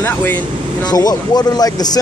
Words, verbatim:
that way. And, you know so what, I mean? what are like the